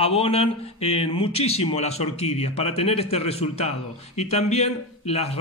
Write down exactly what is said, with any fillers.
abonan eh, muchísimo las orquídeas para tener este resultado. Y también las